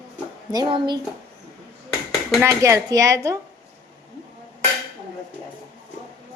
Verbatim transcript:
નહીં મમ્મી? કુના ક્યારથી આવ્યા તો?